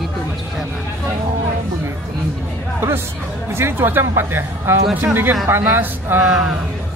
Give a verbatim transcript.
Itu maksudnya Pak. Oh begitu. Terus di sini cuaca empat ya, uh, musim dingin, panas. Uh,